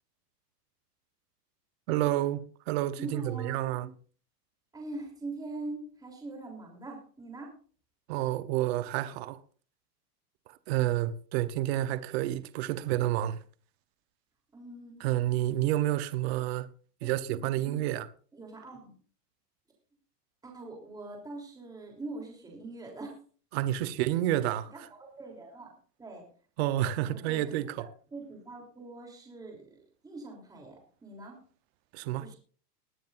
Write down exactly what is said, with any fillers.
Hello，Hello，最近怎么样 Hello，啊？哎呀，今天还是有点忙的，你呢？哦，我还好，呃，对，今天还可以，不是特别的忙。嗯，嗯，你你有没有什么比较喜欢的音乐啊？有啥爱好？哎，我我倒是因为我是学音乐的，啊，你是学音乐的啊？刚好问对人了。对，哦，专业我听的对口。会比较多是印象派耶，你呢？什么？